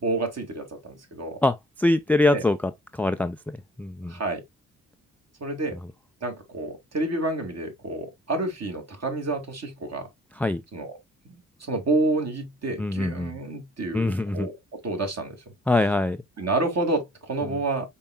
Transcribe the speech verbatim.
棒がついてるやつだったんですけど、あ、ついてるやつを買われたんですね。うんうん、はい。それでなんかこうテレビ番組でこうアルフィーの高見沢俊彦が、はい、そのその棒を握ってギューンっていうこう音を出したんですよ。はいはい。なるほど、この棒は